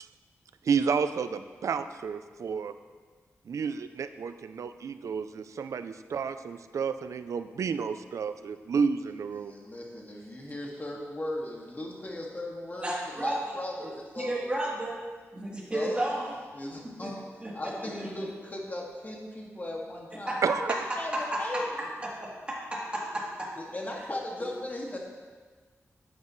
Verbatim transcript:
He's also the bouncer for Music Network and No Egos. If somebody starts some stuff, and ain't gonna be no stuff if Lou's in the room. Listen, if you hear certain words, if Lou say a certain word, like brother, dear brother, it's on. It's on. I think you could cook up ten people at one time. And I tried to jump in. He said,